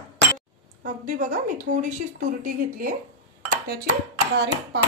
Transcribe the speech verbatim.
अगदी बघा मी थोडीशी तुरटी घेतली आहे, त्याची बारीक पाव